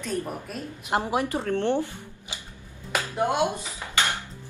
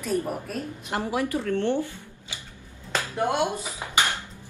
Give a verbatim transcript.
table, okay? So I'm going to remove those